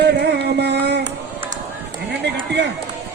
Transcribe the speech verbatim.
రామ అనండి గట్టిగా.